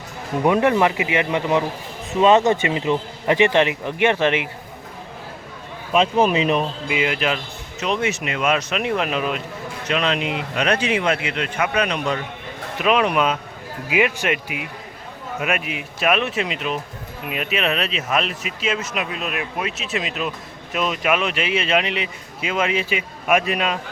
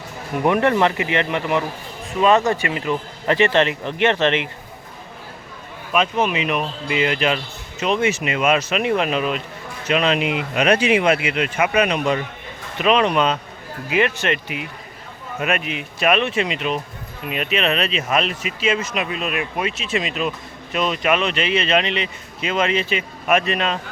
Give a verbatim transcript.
Gondal market યાર્ડમાં તમારું સ્વાગત છે મિત્રો। આજે તારીખ અગિયાર તારીખ પાંચમો મહિનો બે હજાર ચોવીસને વાર શનિવારના રોજ ચણાની હરાજીની વાત કરીએ તો છાપરા નંબર ત્રણમાં ગેટ સાઈડથી હરાજી ચાલુ છે મિત્રો। અને અત્યારે હરાજી હાલ સિત્યાવીસના પિલોરે પહોંચી છે મિત્રો। તો ચાલો જઈએ જાણી લઈએ કેવા રહીએ છે આજના